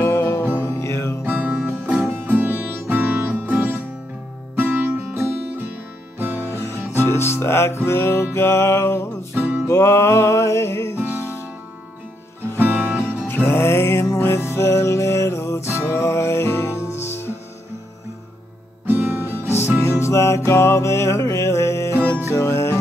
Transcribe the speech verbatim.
for you. Just like little girls and boys playing with their little toys. Seems like all they really are doing